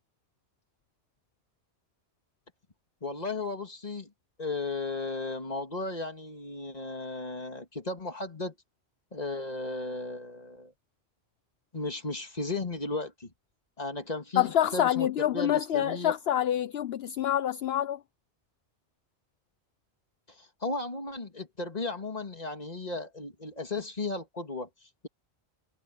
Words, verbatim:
والله هو بصي، آه، موضوع يعني آه، كتاب محدد، آه، مش مش في ذهني دلوقتي. انا كان طب في شخص كتاب على اسمه اليوتيوب التربية مثلا، الإسلامية. شخص على اليوتيوب بتسمع له اسمع له. هو عموما التربية عموما يعني هي ال- الأساس فيها القدوة.